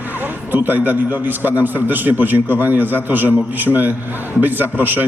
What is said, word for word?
Tutaj Dawidowi składam serdecznie podziękowania za to, że mogliśmy być zaproszeni.